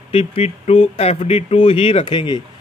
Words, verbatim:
T P to F D to ही रखेंगे।